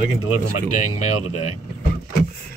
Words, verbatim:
I can deliver my dang mail today.